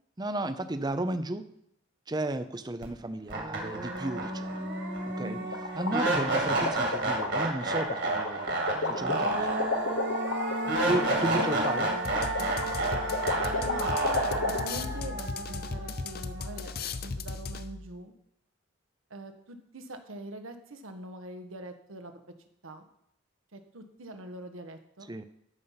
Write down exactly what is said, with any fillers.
No, no, infatti da Roma in giù c'è questo legame familiare, di più diciamo, okay? Al nord la freddezza è incredibile, io non so perché sinceramente non so. Tu tu invece lo fai? Ehm, tutti sa cioè i ragazzi sanno magari il dialetto della propria città, cioè tutti sanno il loro dialetto. Sì.